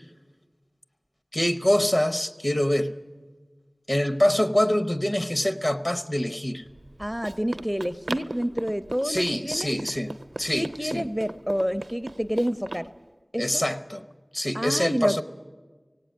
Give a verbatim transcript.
¿Qué cosas quiero ver? En el paso cuatro tú tienes que ser capaz de elegir. Ah, tienes que elegir dentro de todo sí, lo que tienes. Sí, sí, sí. ¿Qué quieres sí. ver o en qué te quieres enfocar? ¿Eso? Exacto. Sí, ah, ese es el paso. Lo...